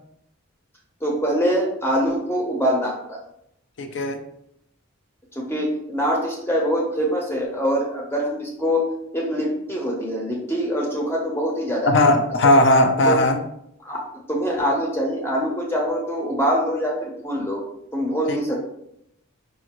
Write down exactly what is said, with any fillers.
तो पहले आलू को उबालना होगा। ठीक है। चूंकि नॉर्थ ईस्ट का बहुत फेमस है, और अगर हम इसको, एक लिट्टी होती है, लिट्टी और चोखा तो बहुत ही ज्यादा हाँ फेमस हाँ है। हाँ हाँ तो हाँ। आ- तुम्हें आलू चाहिए, आलू को चाहो तो उबाल लो या फिर भून लो, तुम भून भी ठीक। सकते